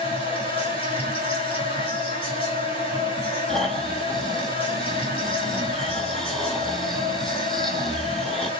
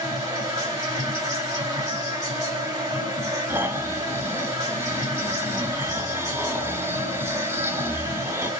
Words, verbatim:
(no speech)